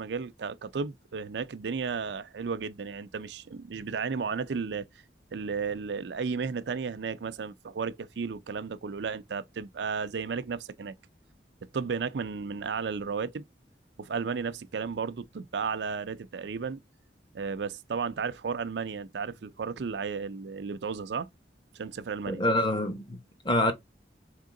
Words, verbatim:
مجال ك- كطب هناك الدنيا حلوة جدا، يعني انت مش مش بتعاني معاناة ال ال ال اي مهنة تانية هناك، مثلا في حوار الكفيل والكلام ده كله، لا انت بتبقى زي ملك نفسك هناك. الطب هناك من من اعلى الرواتب. وفي المانيا نفس الكلام برضو، الطب اعلى راتب تقريبا. آه، بس طبعا انت عارف حوار المانيا، انت عارف الحوارات اللي عاي- اللي بتعوزها صح عشان تسافر المانيا. آه، آه،